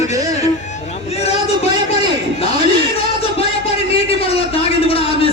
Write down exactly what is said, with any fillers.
ఈ రోజు భయపడి ఈ రోజు భయపడి నీటి పడవ తాగింది కూడా ఆమె